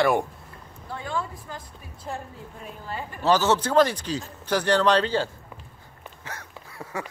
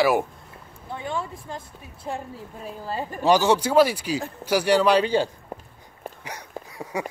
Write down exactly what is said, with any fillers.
No jo, když máš ty černý brýle. No a to jsou psychopatický, přesně jenom mají vidět.